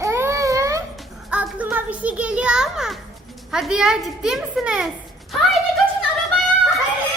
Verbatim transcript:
Ee, aklıma bir şey geliyor ama. Hadi ya, ciddi misiniz? Haydi koşun arabaya. Hayır.